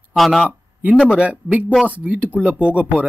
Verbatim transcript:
ஆனா இந்த முறை பிக் பாஸ் வீட்டுக்குள்ள போக போற